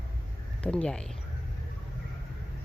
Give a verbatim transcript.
ต้นใหญ่